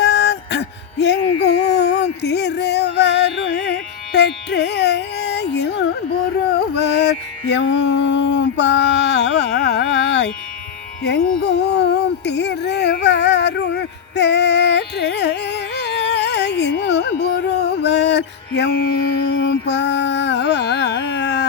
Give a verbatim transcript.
எங்கும் திருவருள் பெற்று இன்புருவர் எம்பாவாய் எங்கும் திருவருள் பெற்று இன்புருவர் எம்பாவாய்.